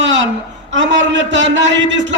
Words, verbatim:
আমার নেতা নাহিদ ইসলাম